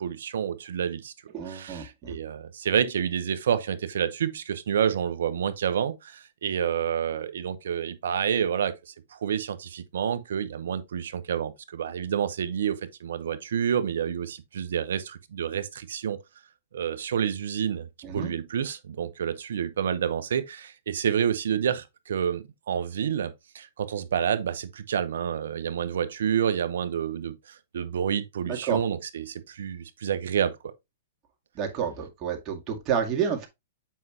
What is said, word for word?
pollution au-dessus de la ville, si tu veux. Mmh. Et heu, c'est vrai qu'il y a eu des efforts qui ont été faits là-dessus, puisque ce nuage, on le voit moins qu'avant et heu et donc heu, il paraît, voilà, que c'est prouvé scientifiquement qu'il y a moins de pollution qu'avant. Parce que, bah, évidemment, c'est lié au fait qu'il y ait moins de voitures, mais il y a eu aussi plus des restruc de restrictions, heu, sur les usines qui Mmh mh. polluaient le plus. Donc heu, là-dessus, il y a eu pas mal d'avancées et c'est vrai aussi de dire qu'en ville, quand on se balade, bah, c'est plus calme, hein, heu, il y a moins de voitures, il y a moins de de de bruit, de pollution, D'accord, donc c'est c'est plus c'est plus agréable, quoi. d'accord, donc ouais, donc donc tu es arrivé, en